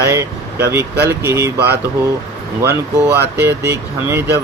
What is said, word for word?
है। कभी कल की ही बात हो, वन को आते देख हमें जब